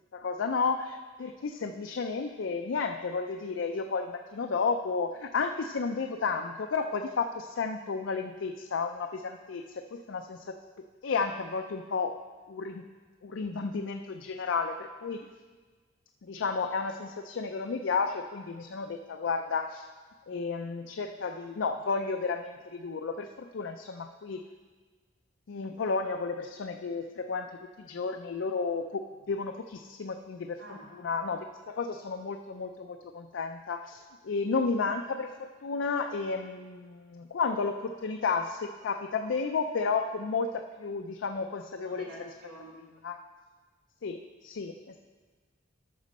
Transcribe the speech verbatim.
questa cosa no, per chi semplicemente niente, voglio dire, io poi il mattino dopo, anche se non bevo tanto, però poi di fatto sento una lentezza, una pesantezza e questa è una sensazione, e anche a volte un po' un, rin- un rimbambimento generale, per cui diciamo è una sensazione che non mi piace e quindi mi sono detta guarda, ehm, cerca di, no, voglio veramente ridurlo. Per fortuna insomma qui in Polonia con le persone che frequento tutti i giorni, loro po- bevono pochissimo e quindi per fortuna, no, di questa cosa sono molto molto molto contenta e non mi manca per fortuna e mm, quando ho l'opportunità, se capita, bevo, però con molta più, diciamo, consapevolezza rispetto a prima. Sì, sì, es-